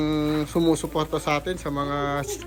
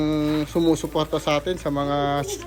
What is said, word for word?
sumusuporta sa atin sa mga